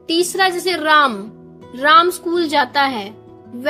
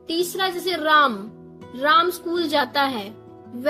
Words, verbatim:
तीसरा जैसे राम, राम स्कूल जाता है,